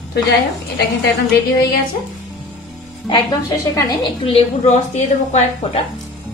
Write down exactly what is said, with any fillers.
তো যাই হোক, এটা কিন্তু একদম রেডি হয়ে গেছে। একদম শেষ এখানে একটু লেবুর রস দিয়ে দেবো কয়েক ফোঁটা।